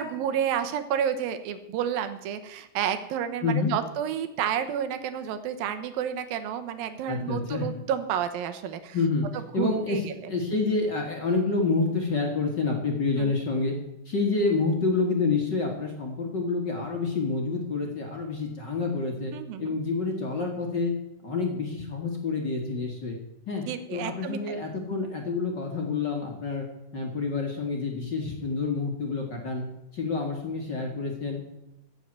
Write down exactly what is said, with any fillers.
ঘুরে আসার পরে ওই যে এ বললাম যে এ এক ধরনের হু, মানে হু। যতই টায়ার্ড হই না কেন, যতই জার্নি করি না কেন মানে এক ধরনের আচ্ছা, নতুন আচ্ছা। উদ্যম পাওয়া যায় আসলে। হু, হু। কোথাও এবং ঘুরতে এস গেলে। সেই যে আ অনেকগুলো মুহূর্ত শেয়ার করেছেন আপনি হুম। প্রিয়জনের সঙ্গে। সেই যে মুহূর্তগুলো কিন্তু নিশ্চয়ই আপনার সম্পর্কগুলোকে আরো বেশি মজবুত করেছে, আরো বেশি চাঙ্গা করেছে হু, হু, হু। এবং জীবনে চলার পথে অনেক বেশি সহজ করে দিয়েছে নিশ্চয়ই। হ্যাঁ? জি, জি, তো আপনার একদমই সঙ্গে তাই। এতক্ষণ এতগুলো কথা বললাম, আপনার অ্যা পরিবারের সঙ্গে যে বিশেষ সুন্দর মুহূর্তগুলো কাটান, সেগুলো আমার সঙ্গে শেয়ার করেছেন।